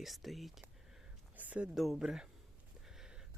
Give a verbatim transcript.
і стоїть. Все добре.